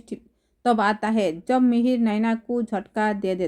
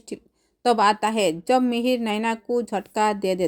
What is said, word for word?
तब आता है जब मिहिर नैना को झटका दे देता